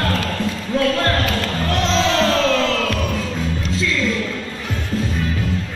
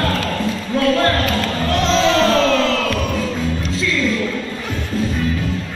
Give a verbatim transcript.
Romero.